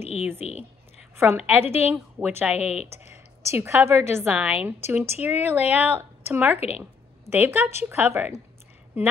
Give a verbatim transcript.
easy. From editing, which I hate, to cover design, to interior layout, to marketing. They've got you covered.